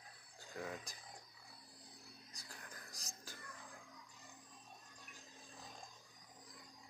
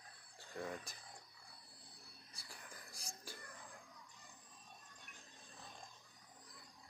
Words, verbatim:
It's good. It's good.